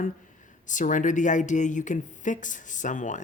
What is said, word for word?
Surrender the idea you can fix someone.